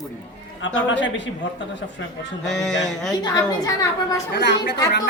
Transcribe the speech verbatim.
আপনার বাসায় বেশি ভর্তাটা সবসময় পছন্দ হয়। কিন্তু আপনি জানেন আপনার বাসায় আপনি তো রান্না